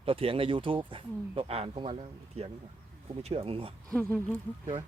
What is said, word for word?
เราเถียงใน ยูทูบ เราอ่านเข้ามาแล้วเถียงกูไม่เชื่อมึงวะใช่ไหม